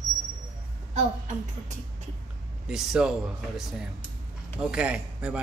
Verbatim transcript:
Oh, I'm protecting. It's over, how the same. Okay, bye bye.